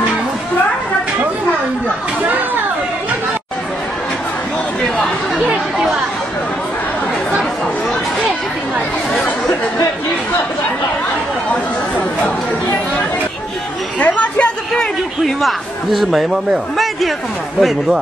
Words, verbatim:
开嘛圈子本来就贵嘛。你是卖吗？卖啊？卖点个嘛。卖这么多？